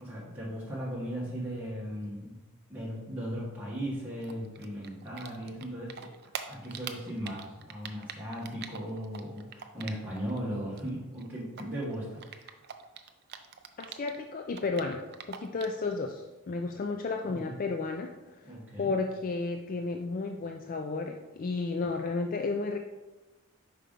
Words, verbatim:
O sea, ¿te gusta la comida así de, mm, de, de otros países, experimentar y eso? Entonces, ¿a qué puedes ir más? ¿A un asiático, o un español, o, o qué te gusta? Asiático y peruano, un poquito de estos dos. Me gusta mucho la comida peruana Ok, porque tiene muy buen sabor y no, realmente es muy rico.